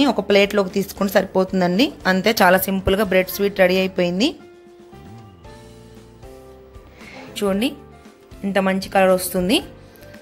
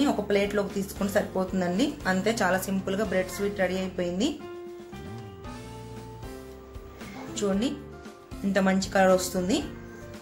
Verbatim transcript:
ఒక ప్లేట్లోకి తీసుకొని సరిపోతుందండి. అంతే, చాలా సింపుల్గా బ్రెడ్ స్వీట్ రెడీ అయిపోయింది. చూడండి ఎంత మంచి కలర్ వస్తుంది.